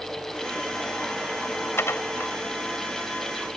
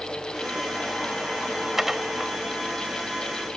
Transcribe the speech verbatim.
(no speech)